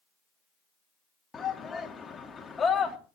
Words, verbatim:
(no speech)